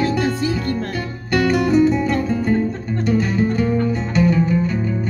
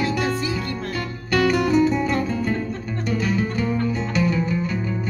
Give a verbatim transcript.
(no speech)